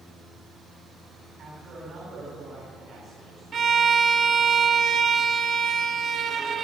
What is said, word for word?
After a number of